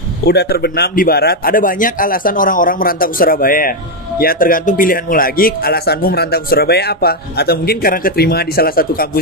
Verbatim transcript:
udah terbenam di barat. Ada banyak alasan orang-orang merantau ke Surabaya. Ya tergantung pilihanmu lagi, alasanmu merantau ke Surabaya apa? Atau mungkin karena keterima di salah satu kampus